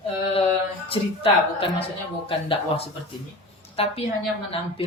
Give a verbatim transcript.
uh, cerita, bukan maksudnya bukan dakwah seperti ini, tapi hanya menampilkan